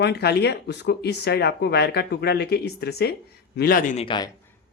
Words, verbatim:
Point खाली है उसको इस साइड आपको वायर का टुकड़ा लेके इस तरह से मिला देने का है।